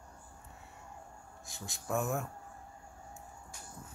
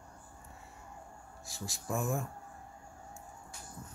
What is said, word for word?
su espada